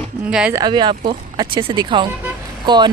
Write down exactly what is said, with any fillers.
guys अभी आपको अच्छे से दिखाऊं कौन